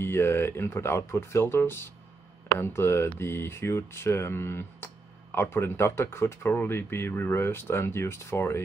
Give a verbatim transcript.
the uh, input-output filters, and uh, the huge um, output inductor could probably be reversed and used for a